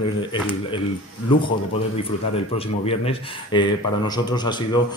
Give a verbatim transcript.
El, el, el lujo de poder disfrutar el próximo viernes eh, para nosotros ha sido